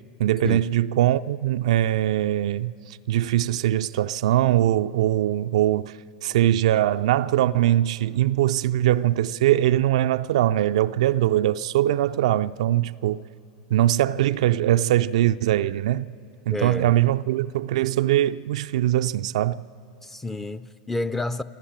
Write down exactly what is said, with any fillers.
Independente Sim. de quão é, difícil seja a situação ou, ou, ou seja naturalmente impossível de acontecer, ele não é natural, né? Ele é o criador, ele é o sobrenatural. Então, tipo, não se aplica essas leis a ele, né? Então, é a É, mesma coisa que eu creio sobre os filhos, assim, sabe? sim. E é engraçado.